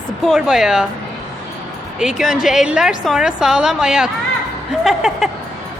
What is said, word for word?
Spor bayağı. İlk önce eller, sonra sağlam ayak.